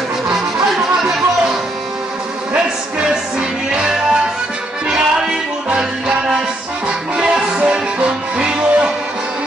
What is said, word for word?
Es que si vieras que algunas ganas de hacer contigo